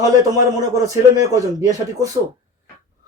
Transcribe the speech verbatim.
তাহলে তোমার মনে করো ছেলে মেয়ে কজন, বিয়ে শাদী করছো?